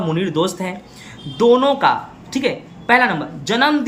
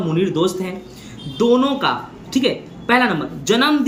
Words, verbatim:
मुनीर दोस्त हैं दोनों का, ठीक है। पहला नंबर, जन्मदिन